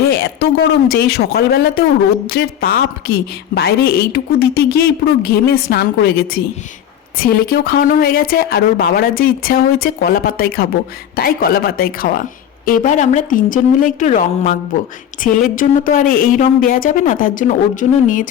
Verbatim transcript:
এত গরম যে সকালবেলাতেও রৌদ্রের তাপ কি, বাইরে এইটুকু দিতে গিয়েই পুরো ঘেমে স্নান করে গেছি। ছেলেকেও খাওয়ানো হয়ে গেছে, আর ওর বাবার যে ইচ্ছা হয়েছে কলা পাতায় খাবো, তাই কলা পাতায় খাওয়া। এবার আমরা তিনজন মিলে একটু রং মাখবো। ছেলের জন্য তো আর এই রং দেওয়া যাবে না, তার জন্য ওর জন্য নিয়ে